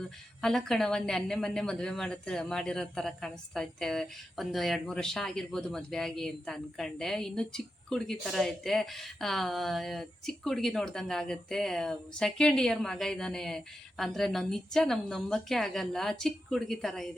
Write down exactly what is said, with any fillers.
ಅಲ್ಲ ಕಣವ, ನೆನ್ನೆ ಮೊನ್ನೆ ಮದುವೆ ಮಾಡತ್ತ ಮಾಡಿರೋ ಥರ ಕಾಣಿಸ್ತಾ ಐತೆ. ಒಂದು ಎರಡು ಮೂರು ವರ್ಷ ಆಗಿರ್ಬೋದು ಮದುವೆ ಆಗಿ ಅಂತ ಅನ್ಕೊಂಡೆ. ಇನ್ನೂ ಚಿಕ್ಕ ಹುಡುಗಿ ಥರ ಐತೆ, ಚಿಕ್ಕ ಹುಡುಗಿ ನೋಡ್ದಂಗೆ ಆಗುತ್ತೆ. ಸೆಕೆಂಡ್ ಇಯರ್ ಮಗ ಇದ್ದಾನೆ ಅಂದರೆ ನಾವು ನಿಜ ನಮ್ಗೆ ನಂಬಕ್ಕೆ ಆಗಲ್ಲ, ಚಿಕ್ಕ ಹುಡುಗಿ ಥರ ಇದೆ.